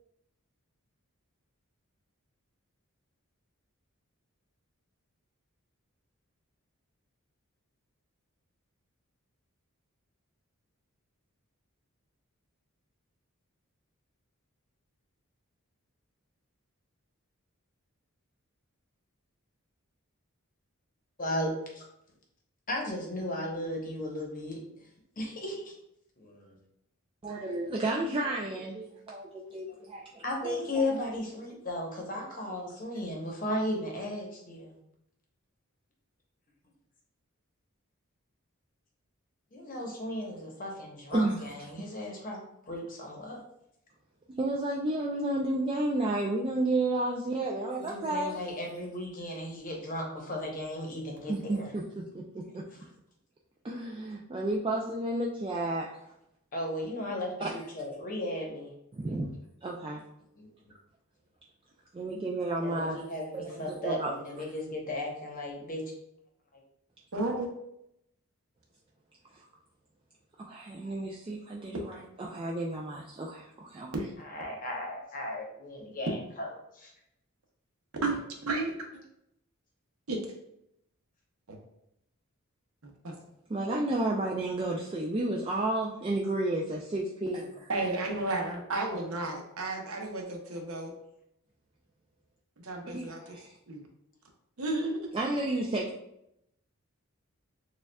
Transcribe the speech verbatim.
I, I just knew I loved you a little bit. Look, I'm trying. I think everybody sleep though, cause I called Slim before I even asked you. You know Slim is a fucking drunk gang. His ass probably sleep somewhere. He was like, yeah, we're gonna do game night. We're gonna get it all together. I was like, okay. Game night every weekend and he get drunk before the game even get there. Let me post it in the chat. Oh, well, you know I left the group chat. Re-add me. Okay. Let me give you all my... Keep having me fucked up and the niggas get to acting like bitch. Okay, let me see if I did it right. Okay, I gave y'all mine. Okay, okay, okay. Alright, alright, alright. We in the game, coach. Like, I know everybody didn't go to sleep. We was all in the grids at six p m Hey, I know I, I was not. I, I didn't wake up till about the time basically I took sleep. I knew you was taking